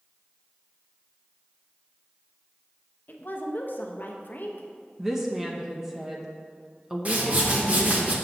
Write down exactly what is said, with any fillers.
This man had said, "A wicked